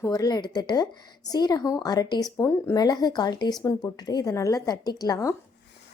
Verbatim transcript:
உரலை எடுத்துகிட்டு சீரகம் அரை டீஸ்பூன், மிளகு கால் டீஸ்பூன் போட்டுட்டு இதை நல்லா தட்டிக்கலாம்.